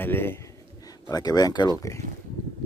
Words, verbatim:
para que vean qué es lo que es.